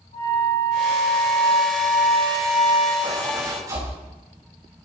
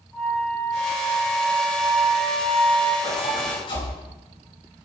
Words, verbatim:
(no speech)